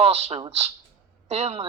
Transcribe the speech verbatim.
lawsuits in